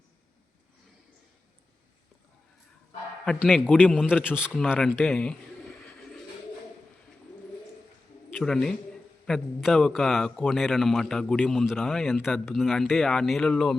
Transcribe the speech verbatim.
అట్నే గుడి ముందర చూసుకున్నారంటే చూడండి, పెద్ద ఒక కోనేరు అన్నమాట గుడి ముందర. ఎంత అద్భుతంగా అంటే ఆ నీళ్ళల్లో